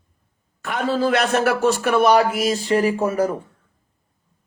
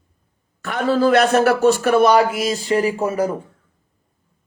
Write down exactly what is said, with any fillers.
ಕಾನೂನು ವ್ಯಾಸಂಗಕ್ಕೋಸ್ಕರವಾಗಿ ಸೇರಿಕೊಂಡರು.